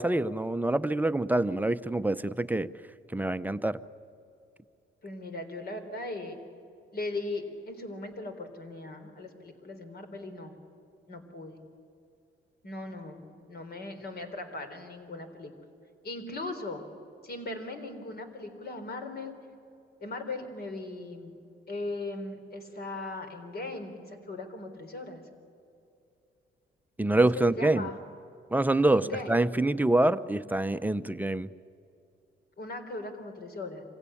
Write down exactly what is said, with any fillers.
salir, no, no la película como tal, no me la he visto como para decirte que, que me va a encantar. Pues mira, yo la verdad eh, le di en su momento la oportunidad a las películas de Marvel y no, no pude. No, no, no me, no me atraparon ninguna película. Incluso, sin verme ninguna película de Marvel, de Marvel me vi eh, esta Endgame, esa que dura como tres horas. ¿Y no le ¿Cómo es gustó que se Endgame? llama? Bueno, son dos, está Endgame. Infinity War y está en Endgame. Una que dura como tres horas.